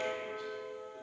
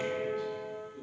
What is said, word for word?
(no speech)